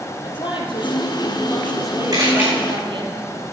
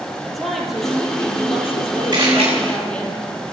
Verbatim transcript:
Trying to sleep is the most important job in America.